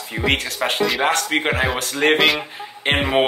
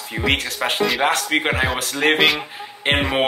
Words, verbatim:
few weeks, especially last week when I was living in Mo